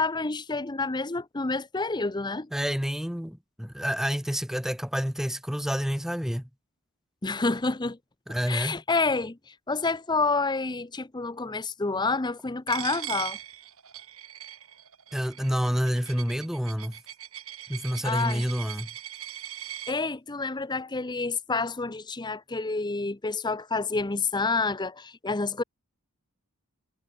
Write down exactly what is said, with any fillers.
a gente ter ido na mesma, no mesmo período, né? É, e nem. A, a gente ter se, até capaz de ter se cruzado e nem sabia. É, né? Ei, você foi, tipo, no começo do ano, eu fui no carnaval. Eu- não, na verdade foi no meio do ano. Eu fui na série de Ai, meio do ano. ei, tu lembra daquele espaço onde tinha aquele pessoal que fazia miçanga e essas coisas?